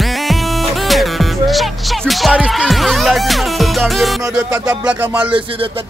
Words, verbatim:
Si Paris is real life in Amsterdam, you don't know that the black and Malay see that